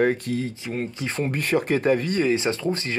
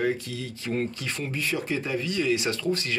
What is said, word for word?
euh, qui, qui, ont, qui font bifurquer ta vie, et ça se trouve, si